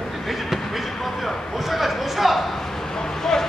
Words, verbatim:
Mecid, Mecid Mafya. Boşa kaç, boşa! Koş!